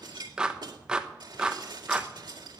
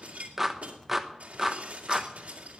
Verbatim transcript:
(no speech)